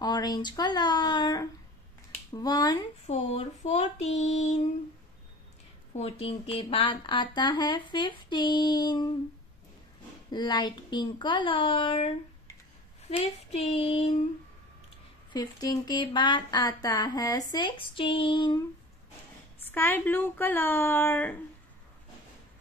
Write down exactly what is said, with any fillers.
Orange color. One, four, fourteen. Fourteen के बाद आता है fifteen. Light pink color. Fifteen. Fifteen के बाद आता है sixteen. Sky blue color.